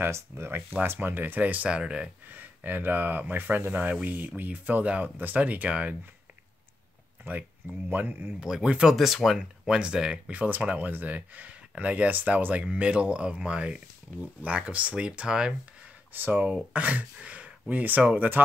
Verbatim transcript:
past like last Monday. Today's Saturday, and uh, my friend and I we we filled out the study guide. Like one like we filled this one Wednesday. We filled this one out Wednesday, and I guess that was like middle of my lack of sleep time. So we so the top.